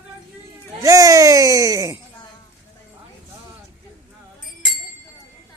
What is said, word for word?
Yay!